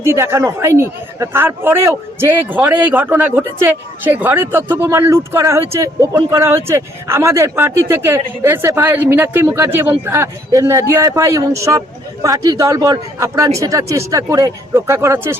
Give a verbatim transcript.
দেখানো হয়নি। তারপরেও যে ঘরে এই ঘটনা ঘটেছে সেই ঘরের তথ্য প্রমাণ লুট করা হয়েছে, গোপন করা হয়েছে। আমাদের পার্টি থেকে এসএফআই মীনাক্ষী মুখার্জি এবং ডিওএফআই এবং সব পার্টির দলবল আপ্রাণ সেটা চেষ্টা করে রক্ষা করার চেষ্টা